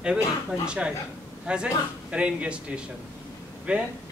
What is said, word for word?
every panchayat has a rain gauge station where